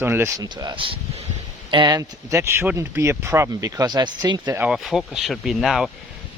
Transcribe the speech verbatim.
don't listen to us. And that shouldn't be a problem, because I think that our focus should be now